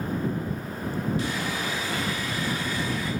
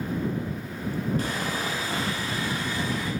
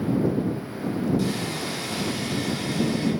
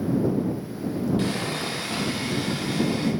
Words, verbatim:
(no speech)